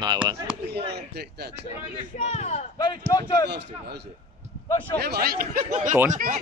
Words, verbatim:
No, it won't. Go on.